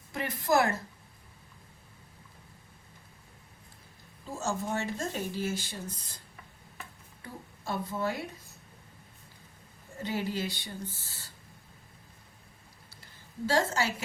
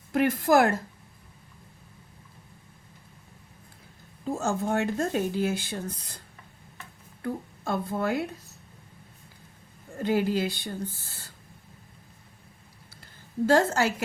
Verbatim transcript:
preferred to avoid the radiations. To avoid radiations. Thus I can